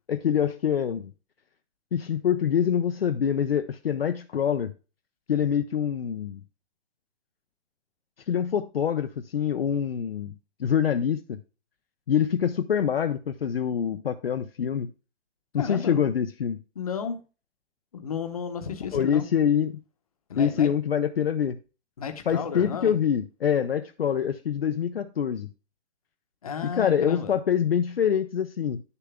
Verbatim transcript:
É que ele acho que é. Ixi, em português eu não vou saber, mas é- acho que é Nightcrawler. Que ele é meio que um. Acho que ele é um fotógrafo, assim, ou um jornalista. E ele fica super magro pra fazer o papel no filme. Não sei se chegou Caramba, a ver esse filme. não, não, não, não assisti Pô, esse não. esse aí, Night, esse aí é um Night, que vale a pena ver. Faz Nightcrawler, o tempo que eu nome? vi. É, Nightcrawler, acho que é de dois mil e quatorze. E, Ah, cara, é uns caramba. papéis bem diferentes, assim.